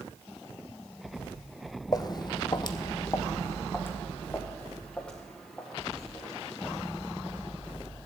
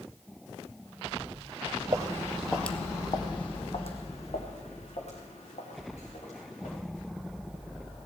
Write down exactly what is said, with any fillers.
(no speech)